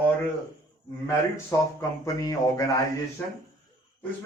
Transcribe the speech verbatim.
और merits of company organisation. तो इसमें